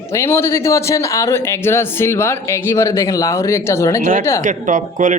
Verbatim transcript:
তো এই মুহূর্তে দেখতে পাচ্ছেন আরো এক জোড়া সিলভার, একইবারে দেখেন লাহোরের একটা জোড়া নাকি এটা টপ কোয়ালিটি